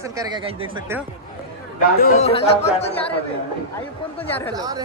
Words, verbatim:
करेगा गाइस, देख सकते हो। तो हेलो कौन कौन जा रहे थे? आइए कौन कौन जा रहे हो?